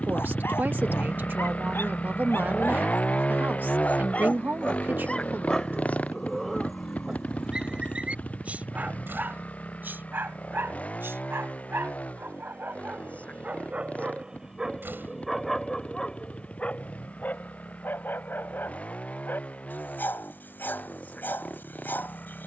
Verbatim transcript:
forced twice a day to draw water above a mile and a half from the house and bring home a pitcher of the water.